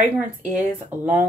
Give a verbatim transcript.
Fragrance is long